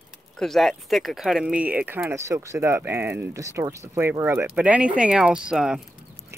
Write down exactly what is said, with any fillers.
Because that thicker cut of meat, it kind of soaks it up and distorts the flavor of it. But anything else, uh,